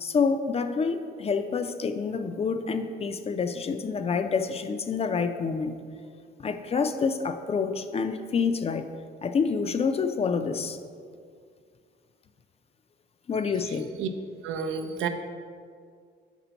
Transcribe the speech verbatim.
So that will help us taking the good and peaceful decisions and the right decisions in the right moment. I trust this approach and it feels right. I think you should also follow this. What do you say? Yeah, um, that